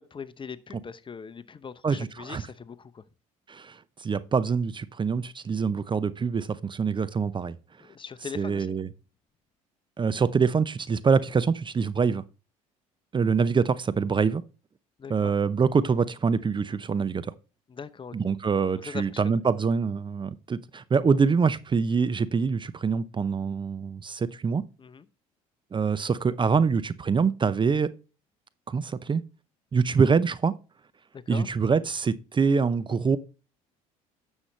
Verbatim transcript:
Pour éviter les pubs, parce que les pubs entre Pas du chaque tout. musique, ça fait beaucoup, quoi. Il y a pas besoin de YouTube Premium, tu utilises un bloqueur de pub et ça fonctionne exactement pareil. Sur téléphone aussi? C'est heu, sur téléphone, tu utilises pas l'application, tu utilises Brave. Heu, le navigateur qui s'appelle Brave, D'accord. heu, bloque automatiquement les pubs YouTube sur le navigateur. D'accord, OK. Donc heu, Donc ça, ça tu tu as fonctionne. même pas besoin, heu, peut-être bah, au début, moi, je payais j'ai payé YouTube Premium pendant sept-huit mois. Mmh mh. Heu, sauf qu'avant le YouTube Premium, tu avais comment ça s'appelait? YouTube Red, je crois et D'accord. YouTube Red, c'était en gros